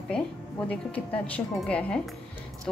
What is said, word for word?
पे वो देखो कितना अच्छा हो गया है। तो